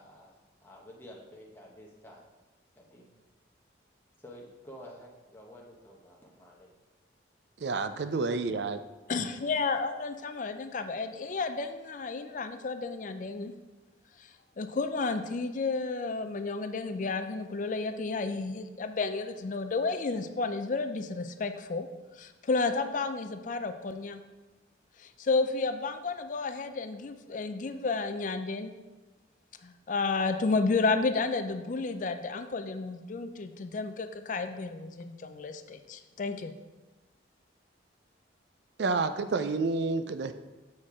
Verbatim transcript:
uh, with the operator this time. So go ahead, you want to talk about it? Yeah, cái tuổi à. Yeah, orang sama ada yang kabar. Iya, dengan ini lah, ni cuma dengan yang dengan. Kurang tiga menyong dengan biar kan kalau lah ya kaya abang ya kita know the way he respond is very disrespectful. Pula tapang is a part of kolnyang. So if we are gonna go ahead and give and give uh, nyanden uh, to Maburabbit under the bully that the uncle was doing to, to them, Kakai was in Jonglei stage. Thank you. Yeah, kita ini kedai